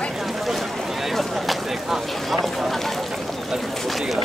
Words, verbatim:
应该有这个，我这个。